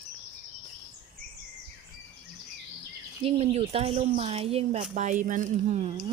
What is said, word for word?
ยิ่งมันอยู่ใต้ร่มไม้ยิ่งแบบใบมันอื้อหือ